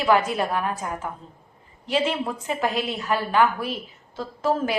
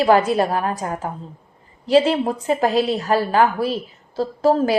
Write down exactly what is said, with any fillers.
बाजी लगाना चाहता हूँ। यदि मुझसे पहेली हल ना हुई तो तुम मेरा